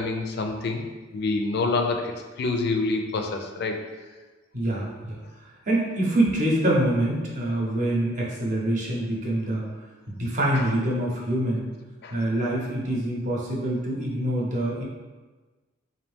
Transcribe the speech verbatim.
having something we no longer exclusively possess, right? Yeah, yeah. And if we trace the moment uh, when acceleration became the defined rhythm of human uh, life, it is impossible to ignore the